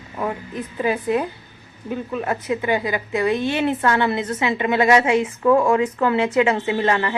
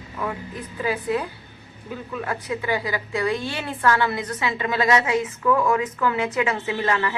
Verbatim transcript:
और इस तरह से बिल्कुल अच्छे तरह से रखते हुए ये निशान हमने जो सेंटर में लगाया था इसको और इसको हमने अच्छे ढंग से मिलाना है।